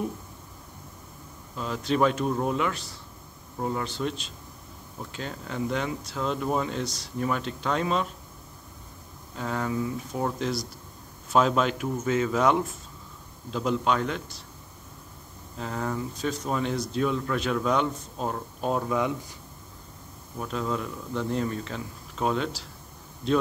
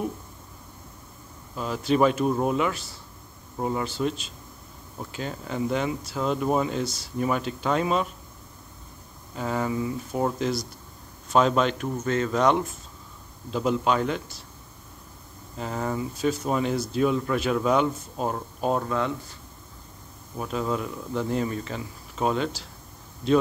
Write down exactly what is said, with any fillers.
uh, three by two rollers, roller switch. Okay, and then third one is pneumatic timer, and fourth is five by two way valve, double pilot, and fifth one is dual pressure valve or or valve, whatever the name you can call it.